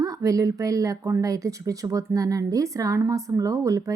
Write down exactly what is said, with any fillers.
వెల్లుల్లిపాయలు లేకుండా అయితే చూపించబోతున్నానండి. శ్రావణ మాసంలో ఉల్లిపాయ